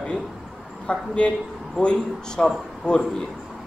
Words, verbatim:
ঠাকুরের বই সব পড়বে।